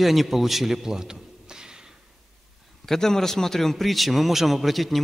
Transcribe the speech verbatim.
и они получили плату. Когда мы рассматриваем притчи, мы можем обратить внимание